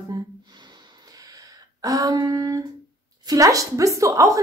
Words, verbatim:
Ähm, vielleicht bist du auch in